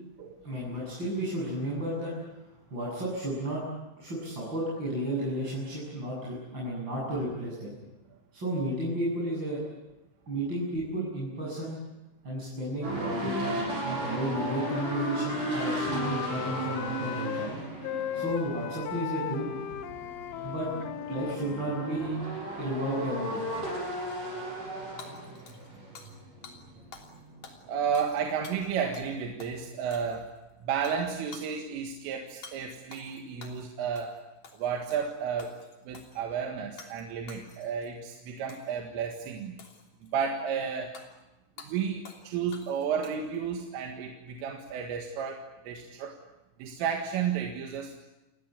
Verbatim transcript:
I mean, but still we should remember that WhatsApp should not should support a real relationship, not re- I mean not to replace them. So meeting people is a meeting people in person and spending quality time and having real conversation are extremely important for mental health. So WhatsApp is a tool, but life should not be revolved around it. Uh, I completely agree with this. Uh, balance usage is kept if we use uh, WhatsApp uh, with awareness and limit. Uh, it's become a blessing, but uh, we choose over reviews and it becomes a destroy, destro- distraction. Reduces